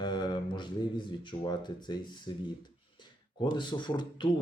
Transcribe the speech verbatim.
можливість відчувати цей світ. Колесо фортуни.